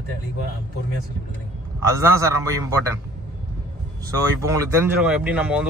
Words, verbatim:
அதுதான் சார் ரொம்ப important. So இப்போ உங்களுக்கு தெரிஞ்சிருக்கும் எப்படி நம்ம வந்து